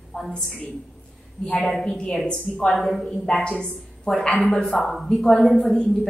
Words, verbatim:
on the screen. We had our P T Ms, we call them in batches for animal farm, we call them for the independent